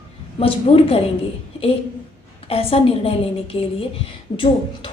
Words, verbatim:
मजबूर करेंगे एक ऐसा निर्णय लेने के लिए जो